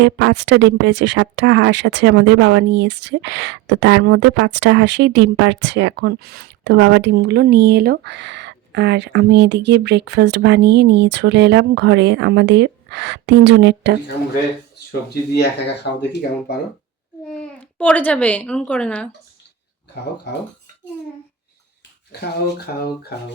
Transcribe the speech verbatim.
পাঁচটা ডিম পেড়েছে, সাতটা হাঁস আছে আমাদের, বাবা নিয়ে এসছে। তো তার মধ্যে পাঁচটা হাঁসই ডিম পাড়ছে এখন। তো বাবা ডিমগুলো নিয়ে এলো, আর আমি এদিকে ব্রেকফাস্ট বানিয়ে নিয়ে চলে এলাম ঘরে আমাদের তিনজনেরটা। সবজি দিয়ে একা একা খাও, দেখি কেমন পারো। পড়ে যাবে, এরকম করে না। খাও খাও খাও খাও খাও।